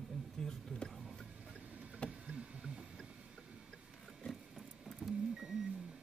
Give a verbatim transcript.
Entir tuh.